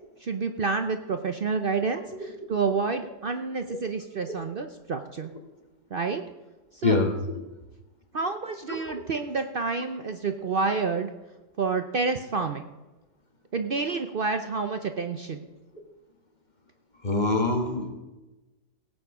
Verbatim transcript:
should be planned with professional guidance to avoid unnecessary stress on the structure, right? So, Yeah. how much do you think the time is required for terrace farming? It daily requires how much attention? Uh,